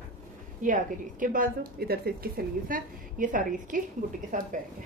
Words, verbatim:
ये आ गए जी इसके बाजू, इधर से इसकी सलीव्स है, ये सारी इसकी बुट्टी के साथ बैग है।